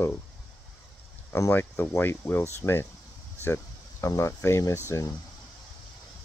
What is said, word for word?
Oh, I'm like the white Will Smith, except I'm not famous and